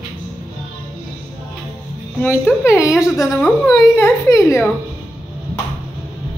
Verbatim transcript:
Muito bem, ajudando a mamãe, né, filho?